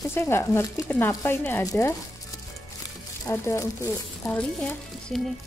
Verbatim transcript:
Saya nggak ngerti kenapa ini ada ada untuk talinya di sini.